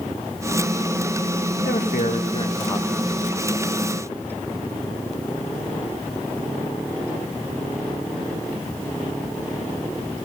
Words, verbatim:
have a feeling it's going to happen.